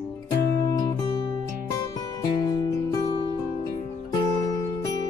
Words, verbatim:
(no speech)